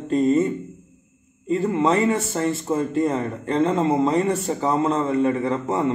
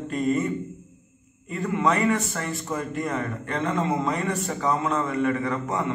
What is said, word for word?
D இது minus sine square D ஆகிடும். ஏன்னா நம்ம மைனஸை காமனாக வெளில எடுக்கிறப்போ அந்த